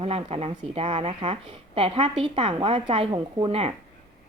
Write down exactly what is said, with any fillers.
พระรามกับนางสีดานะคะแต่ถ้าตีต่างว่าใจของคุณน่ะ